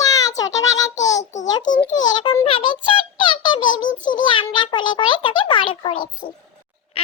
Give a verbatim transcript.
একটা ছোটবেলাতে তুইও কিন্তু এরকম ভাবে ছোট্ট একটা বেবি ছিলি, আমরা কোলে করে তোকে বড় করেছি।